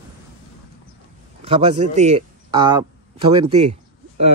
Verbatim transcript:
capacity uh twenty